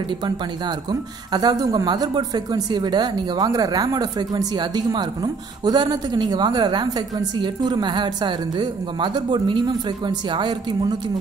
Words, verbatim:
Depend பண்ணி தான் இருக்கும். அதாவது உங்கள் மதர் போர்ட் ஃப்ரீக்வன்சியை விட நீங்கள் வாங்குற ரேமோட ஃப்ரீக்வன்சி அதிகமாக இருக்கணும். உதாரணத்துக்கு நீங்கள் வாங்குற ரேம் ஃப்ரீக்வன்சி எட்நூறு மெகாஹெர்ட்ஸாக இருந்து உங்கள் மதர் போர்ட் மினிமம் ஃப்ரீக்வன்சி ஆயிரத்தி முந்நூற்றி